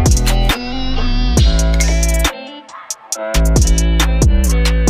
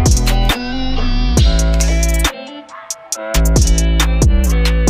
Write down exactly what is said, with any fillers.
(no speech)